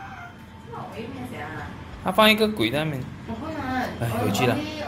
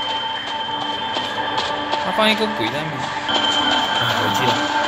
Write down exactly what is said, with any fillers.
他放一个鬼在那边，啊，回去了。